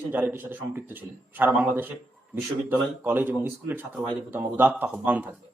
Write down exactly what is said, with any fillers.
যারা এটির সাথে সম্পৃক্ত ছিলেন। সারা বাংলাদেশের বিশ্ববিদ্যালয়, কলেজ এবং স্কুলের ছাত্র ভাইদের প্রতি আমার উদাত্ত আহ্বান থাকবে,